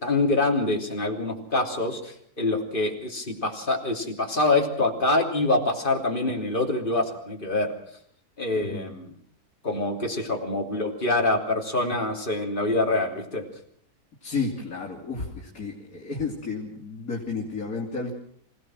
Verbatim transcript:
tan grandes en algunos casos, en los que si, pasa, si pasaba esto acá, iba a pasar también en el otro y lo ibas a tener que ver. Eh, como, qué sé yo, como bloquear a personas en la vida real, ¿viste? Sí, claro. Uf, es que, es que definitivamente al